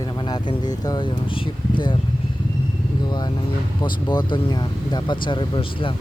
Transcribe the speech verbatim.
naman natin dito yung shifter, gawa ng yung post button nya dapat sa reverse lang.